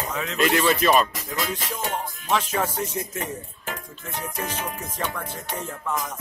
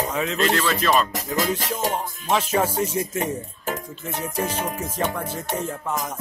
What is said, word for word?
Euh, et des voitures. L'évolution, moi je suis assez G T. Toutes les G T, je trouve que s'il n'y a pas de G T, il n'y a pas...